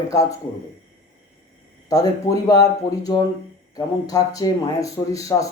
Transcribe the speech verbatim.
কাজ করবে। তাদের পরিবার পরিজন কেমন থাকছে, মায়ের শরীর স্বাস্থ্য